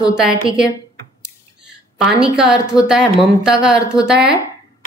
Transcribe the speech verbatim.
होता है, ठीक है। पानी का अर्थ होता है, ममता का अर्थ होता है